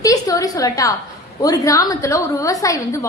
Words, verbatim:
Tea story சொல்லட்டா? ஒரு கிராமத்துல ஒரு விவசாயி வந்து